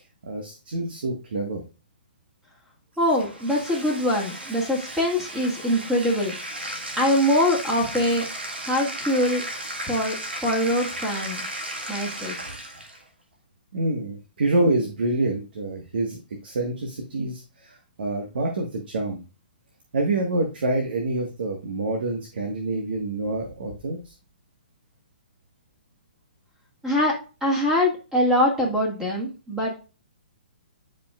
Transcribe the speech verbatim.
Uh, still so clever. Oh, that's a good one. The suspense is incredible. I am more of a Hercule Poirot fan myself. Mm. Piro is brilliant. Uh, his eccentricities are part of the charm. Have you ever tried any of the modern Scandinavian noir authors? I, ha- I had a lot about them, but